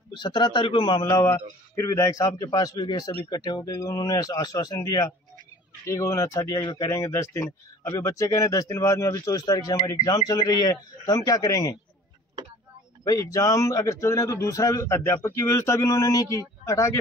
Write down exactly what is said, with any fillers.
सत्रह तारीख को मामला हुआ, फिर विधायक साहब के पास भी गए, सभी इकट्ठे हो गए। उन्होंने आश्वासन दिया, ठीक है, उन्होंने अच्छा दिया कि करेंगे दस दिन। अभी बच्चे कह रहे हैं दस दिन बाद में, अभी चौबीस तारीख से हमारी एग्जाम चल रही है, तो हम क्या करेंगे भाई? एग्जाम अगर चल रहे हैं तो दूसरा अध्यापक की व्यवस्था भी उन्होंने नहीं की, हटा के